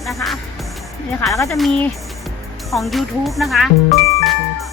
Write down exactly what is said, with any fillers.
นะคะนี่ค่ะแล้วก็จะมีของ ยูทูบ นะคะ